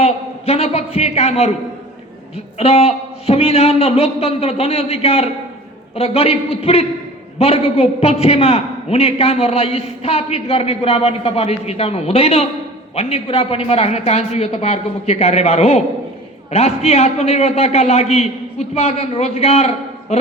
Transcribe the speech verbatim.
जनपक्षीय कामहरू र संविधान र लोकतन्त्र जनअधिकार र गरिब उत्पीडित वर्गको पक्षमा हुने कामहरूलाई स्थापित गर्ने कुरा पनि तपाईहरुले हिचकिचाउनु हुँदैन भन्ने कुरा पनि म राख्न चाहन्छु। यो तपाईहरुको मुख्य कार्यभार हो। राष्ट्रिय आत्मनिर्भरताका लागि उत्पादन रोजगार